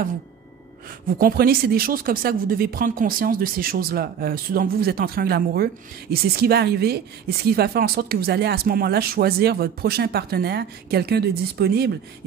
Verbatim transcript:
vous. Vous comprenez, c'est des choses comme ça que vous devez prendre conscience de ces choses-là. Euh, ceux d'entre vous, vous êtes en triangle amoureux et c'est ce qui va arriver et ce qui va faire en sorte que vous allez à ce moment-là choisir votre prochain partenaire, quelqu'un de disponible.